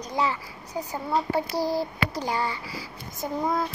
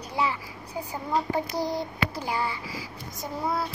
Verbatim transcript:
Pergilah, semua pergi, pergilah. Semua